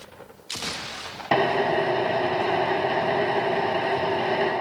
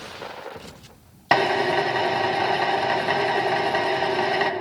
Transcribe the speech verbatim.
(no speech)